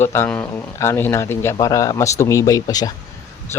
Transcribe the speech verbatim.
ang anuhin natin dyan para mas tumibay pa siya. So